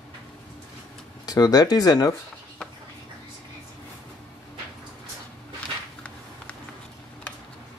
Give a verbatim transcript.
So that is enough.